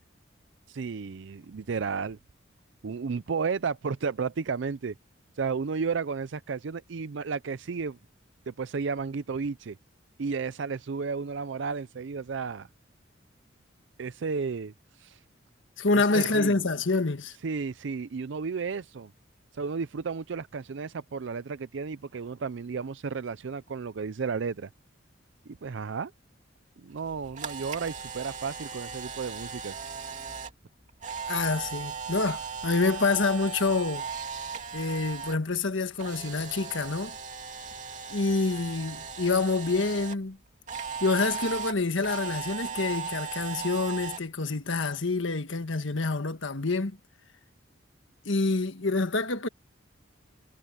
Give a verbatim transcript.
Sí, literal. Un, un poeta por- prácticamente. O sea, uno llora con esas canciones y ma- la que sigue, después se llama Manguito Biche. Y a esa le sube a uno la moral enseguida. O sea, ese, Es como una ese mezcla de ritmo. sensaciones. Sí, sí, y uno vive eso. O sea, uno disfruta mucho las canciones esas por la letra que tiene y porque uno también, digamos, se relaciona con lo que dice la letra. Y pues, ajá, no, no llora y supera fácil con ese tipo de música. Ah, sí. No, a mí me pasa mucho. Eh, por ejemplo, estos días conocí una chica, ¿no? Y íbamos bien. Y vos sabes que uno cuando inicia las relaciones que dedicar canciones, que cositas así, le dedican canciones a uno también. Y, y resulta que pues,